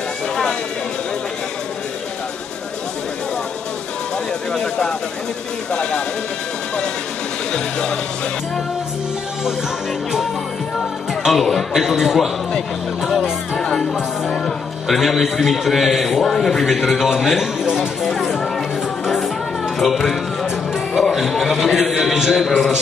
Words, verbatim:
Non è finita la gara, allora, eccomi qua. Premiamo i primi tre uomini, le prime tre donne. L'ho preso. Oh, è una famiglia di amici per una